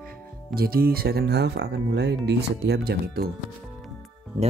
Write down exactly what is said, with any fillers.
Jadi second half akan mulai di setiap jam itu. Dan